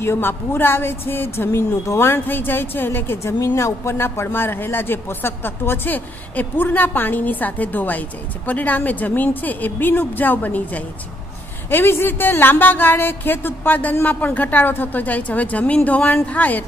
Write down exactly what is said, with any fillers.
માં પૂર આવે છે, જમીનનું ધોવાણ થઈ જાય છે, એટલે કે જમીનના ઉપરના પડમાં રહેલા જે પોષક તત્વો છે એ પૂરના પાણીની સાથે ધોવાઈ જાય છે. પરિણામે જમીન છે એ બિનઉપજાઉ બની જાય છે. એવી જ રીતે લાંબા ગાળે ખેત ઉત્પાદનમાં પણ ઘટાડો થતો જાય છે. હવે જમીન ધોવાણ થાય